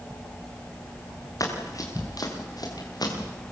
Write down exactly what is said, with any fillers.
(no speech)